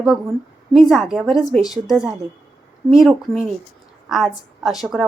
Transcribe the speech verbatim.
बघून मी जाग्यावरच बेशुद्ध झाले. मी रुक्मिणी. आज अशोकराव